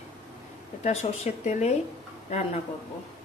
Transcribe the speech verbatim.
এটা সর্ষের তেলেই রান্না করব।